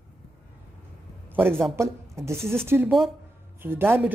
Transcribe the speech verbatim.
For example, this is a steel bar, so the diameter